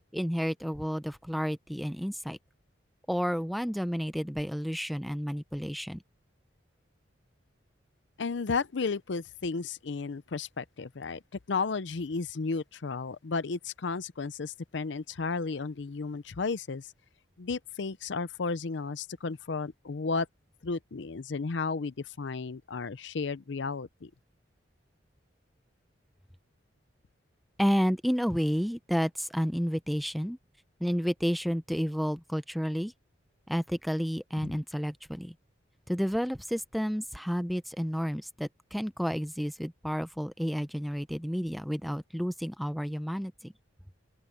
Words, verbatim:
inherit a world of clarity and insight, or one dominated by illusion and manipulation? And that really puts things in perspective, right? Technology is neutral, but its consequences depend entirely on the human choices. Deepfakes are forcing us to confront what truth means and how we define our shared reality. And in a way, that's an invitation, an invitation to evolve culturally, ethically, and intellectually, to develop systems, habits, and norms that can coexist with powerful A I generated media without losing our humanity.